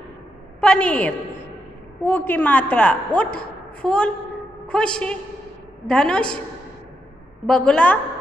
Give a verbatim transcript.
पनीर। ऊ की मात्रा उठ, फूल, खुशी, धनुष, बगुला,